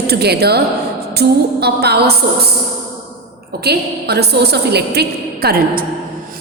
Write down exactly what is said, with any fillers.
together to a power source, okay, or a source of electric current.